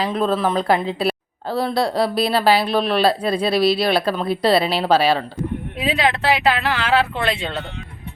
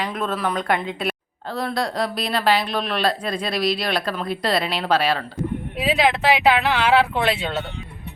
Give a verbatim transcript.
ബാംഗ്ലൂരൊന്നും നമ്മൾ കണ്ടിട്ടില്ല. അതുകൊണ്ട് ബീന ബാംഗ്ലൂരിലുള്ള ചെറിയ ചെറിയ വീഡിയോകളൊക്കെ നമുക്ക് ഇട്ട് തരണേന്ന് പറയാറുണ്ട്. ഇതിൻ്റെ അടുത്തായിട്ടാണ് ആർ ആർ കോളേജ് ഉള്ളത്.